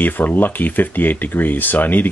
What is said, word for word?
if we're lucky, fifty-eight degrees. So I need to